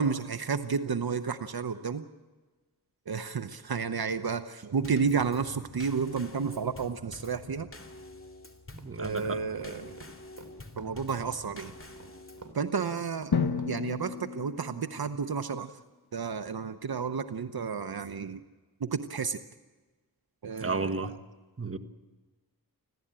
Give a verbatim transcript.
مش هيخاف جدا ان هو يجرح مشاعره قدامه. يعني هيبقى ممكن يجي على نفسه كتير ويفضل مكمل في علاقه هو مش مستريح فيها. فالموضوع ده هيأثر عليه. فانت يعني يا بختك لو انت حبيت حد وطلع شبهك. ده انا كده اقول لك ان انت يعني ممكن تتحسد. اه والله